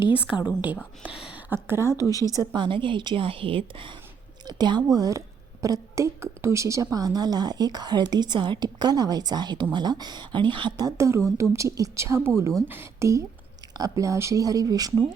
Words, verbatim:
Please काढून ठेवा. अकरा तुळशीचं पानं घ्यायची आहेत. त्यावर प्रत्येक तुळशीच्या पानाला एक हळदीचा टिपका लावायचा आहे तुम्हाला आणि हातात धरून तुमची इच्छा बोलून ती आपल्या श्रीहरी विष्णू